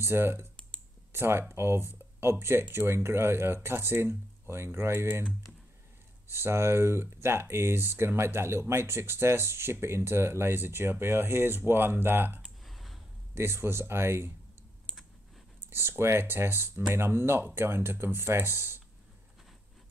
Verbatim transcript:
uh, type of object you're engra uh, cutting or engraving. So that is going to make that little matrix test, ship it into Laser G R B R. Here's one that this was a square test. I mean, I'm not going to confess